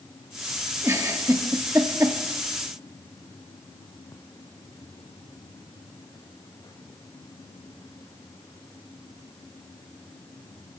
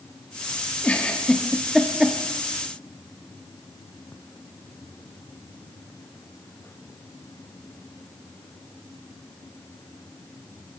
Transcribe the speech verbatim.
(no speech)